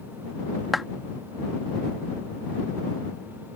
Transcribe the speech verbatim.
(no speech)